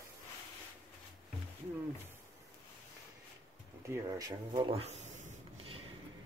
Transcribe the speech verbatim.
Hmm. Die waar zijn gevallen.